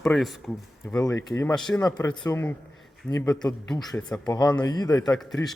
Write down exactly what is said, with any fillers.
приску великий. І машина при цьому нібито душиться, погано їде і так трішки